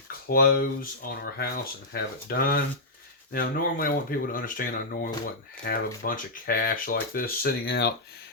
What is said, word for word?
close on our house and have it done. Now, normally I want people to understand I normally wouldn't have a bunch of cash like this sitting out,